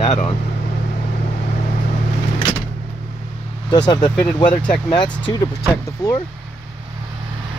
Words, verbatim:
add-on. Does have the fitted WeatherTech mats too to protect the floor.